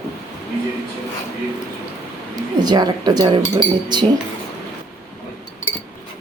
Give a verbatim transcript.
এই যে আর একটা জারের উপরে নিচ্ছি।